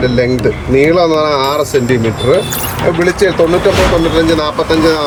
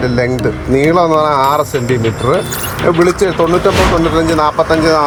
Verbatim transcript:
length നീളം എന്ന് പറഞ്ഞാൽ ആറ് സെൻറ്റിമീറ്റർ വിളിച്ച് തൊണ്ണൂറ്റൊമ്പത് തൊണ്ണൂറ്റഞ്ച് നാൽപ്പത്തഞ്ച്